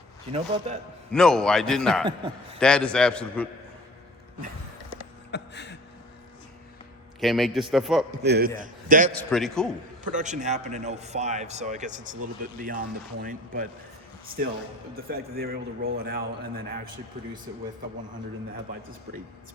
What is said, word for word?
Do you know about that? No, I did not. That is absolute. Can't make this stuff up. Yeah. That's pretty cool. Production happened in oh five, so I guess it's a little bit beyond the point, but still, the fact that they were able to roll it out and then actually produce it with the one hundred in the headlights is pretty, it's